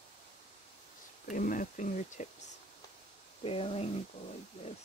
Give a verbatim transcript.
Spray my fingertips, feeling gorgeous.